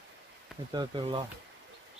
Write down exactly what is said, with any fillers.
এটাতে হলো